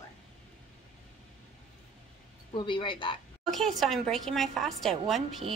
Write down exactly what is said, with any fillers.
We'll be right back. Okay, so I'm breaking my fast at one p